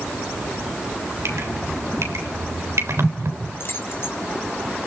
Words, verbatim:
(no speech)